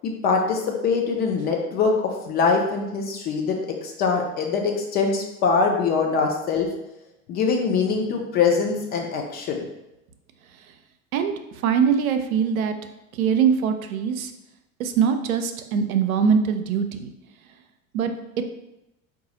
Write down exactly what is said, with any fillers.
We participate in a network of life and history that, exta- that extends far beyond ourselves, giving meaning to presence and action. And finally, I feel that caring for trees is not just an environmental duty, but it